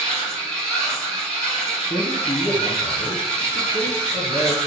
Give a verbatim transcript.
Maybe be a one color, just a shade of red